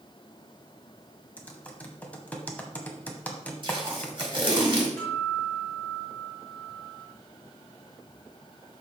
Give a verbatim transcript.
(no speech)